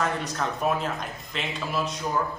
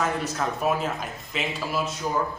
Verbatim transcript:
Los Angeles, California, I think, I'm not sure.